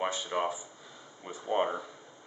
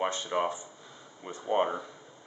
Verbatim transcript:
washed it off with water.